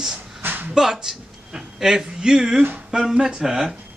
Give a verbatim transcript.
But if you permit her